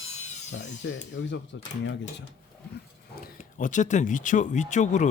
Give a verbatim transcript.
자, 이제 여기서부터 중요하겠죠. 어쨌든 위쪽 위쪽으로